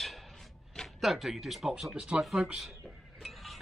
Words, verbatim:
Don't do your disc bolts up this tight, folks.